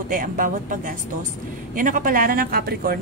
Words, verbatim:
ang bawat paggastos. Yan ang kapalaran ng Capricorn.